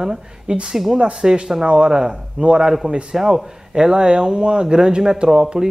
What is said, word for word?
e de segunda a sexta, na hora, no horário comercial, ela é uma grande metrópole.